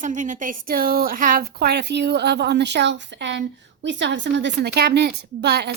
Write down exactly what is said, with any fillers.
something that they still have quite a few of on the shelf, and we still have some of this in the cabinet, but as